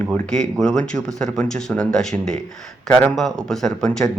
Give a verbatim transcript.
भोडके, गुळवंची उपसरपंच सुनंदा शिंदे, कारंबा उपसरपंच